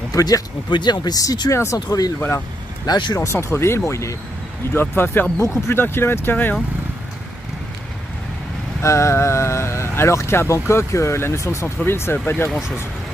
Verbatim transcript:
On peut dire, on peut dire, on peut situer un centre-ville, voilà. Là, je suis dans le centre-ville. Bon, il est, il doit pas faire beaucoup plus d'un kilomètre carré, hein. Euh, alors qu'à Bangkok, euh, la notion de centre-ville, ça veut pas dire grand-chose.